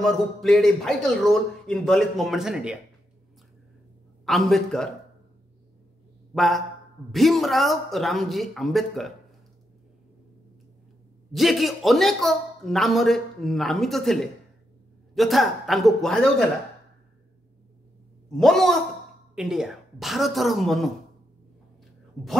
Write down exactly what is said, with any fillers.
who played a vital role in Dalit movements in India. Ambedkar ba Bhimrao Ramji Ambedkar जे कि अनेक नाम रे नामित थिले यथा तांको कुहा जाउथला मनु ऑफ इंडिया भारतर मनु